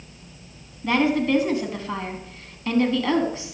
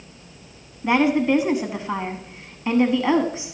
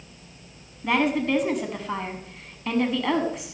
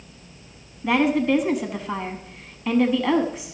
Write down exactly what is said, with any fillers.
That is the business of the fire, and of the oaks,